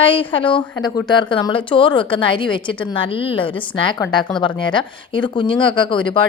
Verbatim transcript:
Hi hello എൻ്റെ കൂട്ടുകാർക്ക് നമ്മൾ ചോറ് വെക്കുന്ന അരി വെച്ചിട്ട് നല്ലൊരു സ്നാക്ക് ഉണ്ടാക്കുമെന്ന് പറഞ്ഞുതരാം. ഇത് കുഞ്ഞുങ്ങൾക്കൊക്കെ ഒരുപാട്